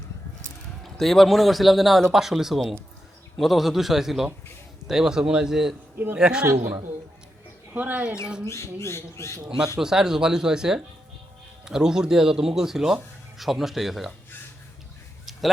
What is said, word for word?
তো এবার মনে করছিলাম যে না হলো পাঁচশো লিচু পাবো, গত বছর দুইশো হয়েছিল, তো এই বছর মনে হয় যে একশো হবো না, মাত্র চার জোপা লিচু হয়েছে, আর উপর দিয়ে যত মুকুল ছিল সব নষ্ট হয়ে গেছে গা।